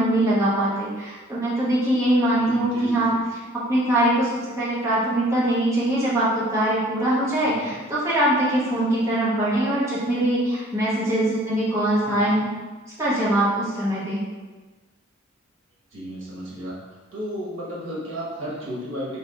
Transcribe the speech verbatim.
नहीं लगा पाते। तो मैं तो देखिए यही मानती हूँ कि हाँ, अपने कार्य को सबसे पहले प्राथमिकता देनी चाहिए। जब आपका कार्य पूरा हो जाए, तो फिर आप देखिए फ़ोन की तरफ बढ़ें और जितने भी मैसेजेस, जितने भी कॉल्स आएँ, उसका जवाब उस समय दें। जी, मैं समझ गया। तो मतलब क्या आप हर छोटी वाली